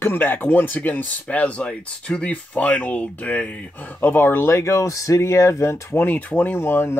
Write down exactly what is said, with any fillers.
Welcome back once again, Spazites, to the final day of our LEGO City Advent twenty twenty-one.